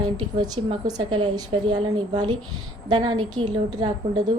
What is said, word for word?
ఇంటికి వచ్చి మాకు సకల ఐశ్వర్యాలను ఇవ్వాలి, ధనానికి లోటు రాకుండదు